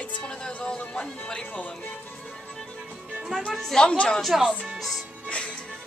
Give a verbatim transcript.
It's one of those all-in-one, what do you call them? Oh my god, is it long, long johns? johns?